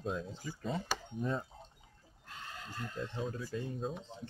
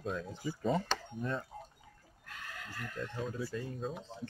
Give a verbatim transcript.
But it's just strong. Yeah. Isn't that how the game goes?